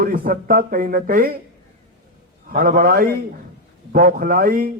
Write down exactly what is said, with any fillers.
पूरी सत्ता कहीं न कहीं हड़बड़ाई, बौखलाई